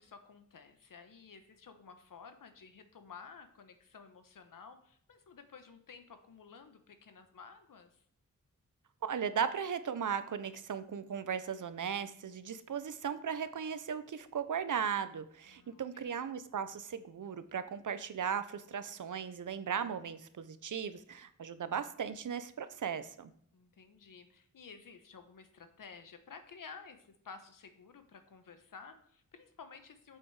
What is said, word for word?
isso acontece? Aí existe alguma forma de retomar a conexão emocional, mesmo depois de um tempo acumulando pequenas mágoas? Olha, dá para retomar a conexão com conversas honestas e disposição para reconhecer o que ficou guardado. Então, Uhum. criar um espaço seguro para compartilhar frustrações e lembrar momentos positivos ajuda bastante nesse processo. Entendi. E existe alguma estratégia para criar esse espaço seguro para conversar, principalmente se um